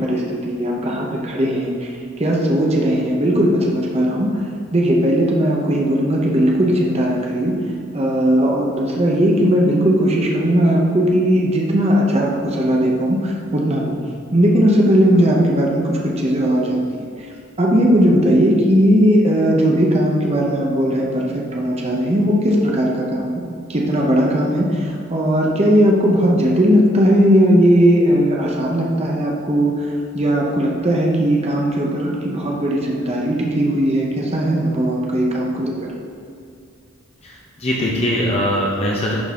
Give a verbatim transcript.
परिस्थिति आप कहाँ पे खड़े हैं, क्या सोच रहे हैं, बिल्कुल मैं समझ पा रहा हूँ। देखिए, पहले तो मैं आपको ये बोलूँगा कि बिल्कुल चिंता ना करिए अ, और दूसरा ये कि मैं बिल्कुल कोशिश करूँगा आपको कि जितना अच्छा आपको सलाह दे पाऊँ, उतना दूँ। लेकिन उससे पहले मुझे आपके बारे में कुछ-कुछ चीज़ें और जाननी हैं। आप ये मुझे बताइए कि ये अ, जो भी काम के बारे में आप बोल रहे हैं परफेक्ट होना चाह रहे हैं, वो किस प्रकार का काम है? कितना बड़ा काम है? और क्या ये आपको बहुत जटिल लगता है या ये अ, आसान लगता है आपको? या आपको लगता है कि ये काम के ऊपर आपकी बहुत बड़ी ज़िम्मेदारी टिकी हुई है? कैसा है अनुभव आपका ये काम को लेकर? जी देखिए अ, मैं सच